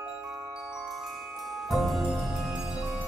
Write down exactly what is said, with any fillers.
(no speech)